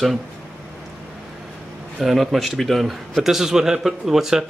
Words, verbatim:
So uh, not much to be done. But this is what happened. What's happened.